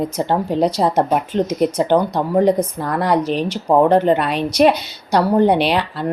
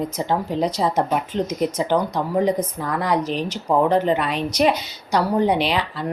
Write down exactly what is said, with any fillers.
ఇచ్చటం, పిల్ల చేత బట్టలు ఉతికించటం, తమ్ముళ్ళకి స్నానాలు చేయించి పౌడర్లు రాయించి తమ్ముళ్ళని అన్న